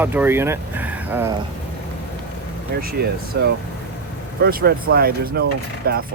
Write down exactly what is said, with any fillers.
outdoor unit. Uh, there she is. So first red flag, there's no baffle.